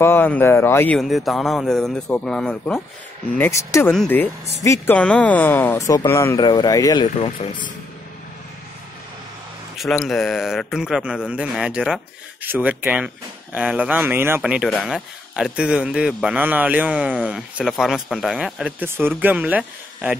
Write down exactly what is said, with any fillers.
கண்டிப்பாக அந்த ராகி வந்து தானாக வந்து அது வந்து சோப்பலான்னு இருக்கிறோம். நெக்ஸ்ட்டு வந்து ஸ்வீட் கார்னும் சோப்பலான்ற ஒரு ஐடியாவில் இருக்கிறோம் ஃப்ரெண்ட்ஸ். ஆக்சுவலாக இந்த ரட்டூன் கிராப்னது வந்து மேஜராக சுகர் கேன் அதில் தான் மெயினாக பண்ணிட்டு வராங்க. அடுத்தது வந்து பனானாலையும் சில ஃபார்மர்ஸ் பண்ணுறாங்க. அடுத்து சொர்க்கமில்